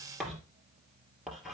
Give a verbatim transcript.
(no speech)